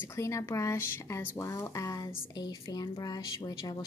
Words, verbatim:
a cleanup brush as well as a fan brush, which I will